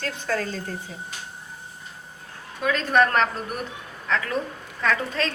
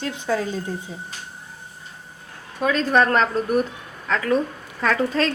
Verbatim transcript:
Chips કરી લીધી છે. થોડી જ વારમાં આપણું દૂધ આટલું ઘાટું થઈ